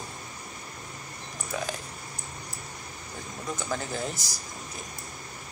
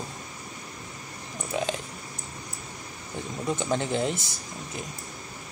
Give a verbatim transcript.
Alright. Bagi mudah kat mana guys? Okay.